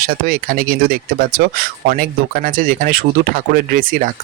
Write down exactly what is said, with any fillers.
সাথেও এখানে কিন্তু দেখতে পাচ্ছ অনেক দোকান আছে যেখানে শুধু ঠাকুরের ড্রেসই রাখা।